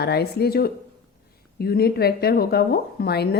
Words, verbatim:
इसलिए जो unit vector होगा वो माइनस